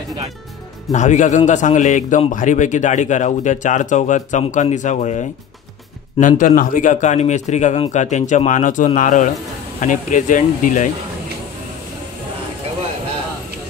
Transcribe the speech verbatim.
नाविकाकांका सांगले एकदम भारीपैकी दाढी करा, उद्या चार चौकात चमकान दिसाक होय। नंतर नाविकाका आणि मेस्त्री काकांका त्यांच्या मानाचो नारळ आणि प्रेझेंट दिलंय।